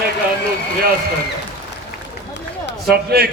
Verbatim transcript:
का हम लोग प्रयास कर रहे हैं। सपने